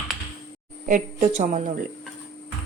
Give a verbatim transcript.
എട്ട് ചുമന്നുള്ളി.